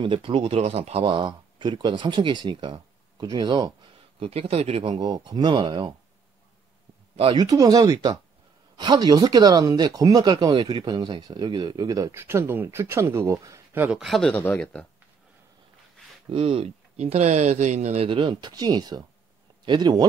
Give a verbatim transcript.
내 블로그 들어가서 한번 봐봐. 조립과정 삼천 개 있으니까. 그 중에서 그 깨끗하게 조립한 거 겁나 많아요. 아, 유튜브 영상에도 있다. 하도 여섯 개 달았는데 겁나 깔끔하게 조립한 영상이 있어. 여기다, 여기다 추천 동, 추천 그거 해가지고 카드에다 넣어야겠다. 그, 인터넷에 있는 애들은 특징이 있어. 애들이 워낙